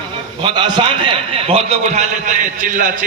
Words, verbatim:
बहुत आसान है, बहुत लोग उठा लेते हैं चिल्ला चिल्ला